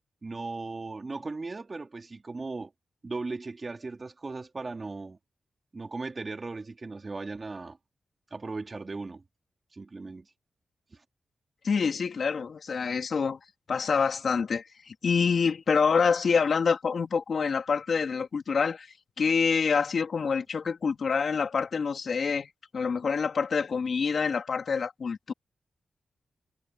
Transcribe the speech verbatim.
No, no con miedo, pero pues sí como doble chequear ciertas cosas para no, no cometer errores y que no se vayan a aprovechar de uno, simplemente. Sí, sí, claro, o sea, eso pasa bastante. Y, pero ahora sí, hablando po- un poco en la parte de, de lo cultural, ¿qué ha sido como el choque cultural en la parte, no sé, a lo mejor en la parte de comida, en la parte de la cultura?